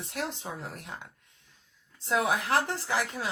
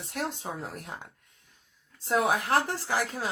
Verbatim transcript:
this hailstorm that we had. So I had this guy come out.